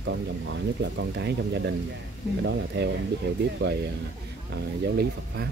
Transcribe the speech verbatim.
Con dòng họ nhất là con cái trong gia đình, ừ. Đó là theo em biết hiểu biết về uh, giáo lý Phật pháp.